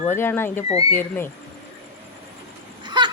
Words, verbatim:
അതുപോലെയാണ് അതിൻ്റെ പോക്ക് വരുന്നേ.